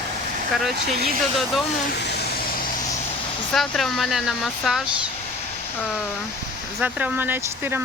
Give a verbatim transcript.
Коротше, їду додому. Завтра в мене на масаж. Завтра в мене чотири